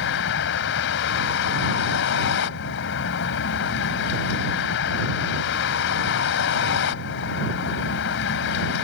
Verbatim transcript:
(no speech)